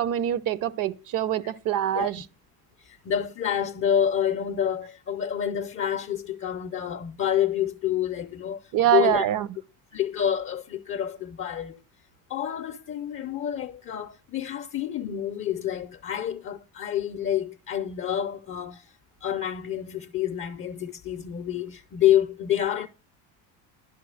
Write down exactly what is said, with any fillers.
when you take a picture with a Yeah, flash. the flash, the uh, you know the uh, wh- when the flash used to come, the bulb used to, like, you know Yeah, go yeah, yeah. down, the flicker, a flicker of the bulb. All these things, you know like, uh, we have seen in movies. Like, i uh, i like I love uh, a nineteen fifties nineteen sixties movie. They they are in